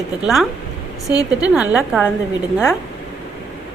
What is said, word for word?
சேர்த்துக்கலாம். சேர்த்துட்டு நல்லா கலந்து விடுங்க.